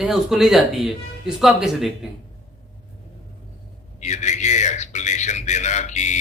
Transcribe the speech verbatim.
है उसको ले जाती है, इसको आप कैसे देखते हैं? ये देखिए एक्सप्लेनेशन देना कि